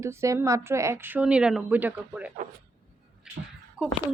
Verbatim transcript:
তো সেম মাত্র একশো নিরানব্বই টাকা করে। খুব